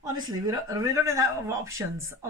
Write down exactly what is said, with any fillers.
Honestly, we don't, we don't have options.